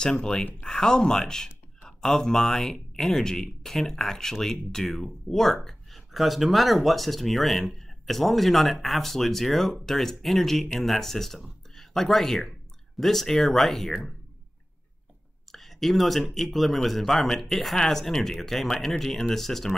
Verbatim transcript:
simply how much of my energy can actually do work. Because no matter what system you're in, as long as you're not at absolute zero, there is energy in that system. Like right here, this air right here, even though it's in equilibrium with the environment, it has energy, okay? My energy in this system